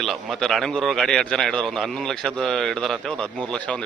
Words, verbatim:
ಇಲ್ಲ. ಮತ್ತೆ ರಾಣೇಂದ್ರ ಗಾಡಿ ಎರಡು ಜನ ಹಿಡಿದಾರೆ, ಒಂದು ಹನ್ನೊಂದು ಲಕ್ಷದ ಹಿಡಿದಾರಂತೆ, ಒಂದು ಹದಿಮೂರು ಲಕ್ಷ ಒಂದು